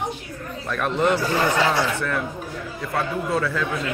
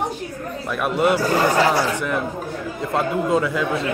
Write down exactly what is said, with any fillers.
Like, I love good times, and if I do go to heaven and